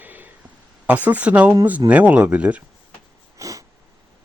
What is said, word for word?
Asıl sınavımız ne olabilir?